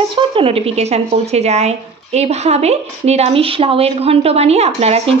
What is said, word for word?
মেসেজপত্র notification পৌঁছে যায়। এভাবে নিরামিষ লাউয়ের ঘন্ট বানিয়ে আপনারা কিন্তু